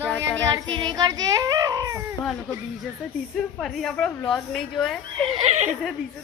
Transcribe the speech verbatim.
તો અહીંયાની આરતી નહીં કરજે. પપ્પા લોકો બીજ હશે દીસુ ફરી આપણો વ્લોગ નહીં જોવે. દીસુ